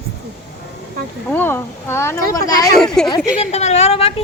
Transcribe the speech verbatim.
ઓ આનો ઉપર ગાય હસ્તીબેન તમારો વારો બાકી